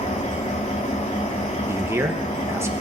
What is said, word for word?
You hear?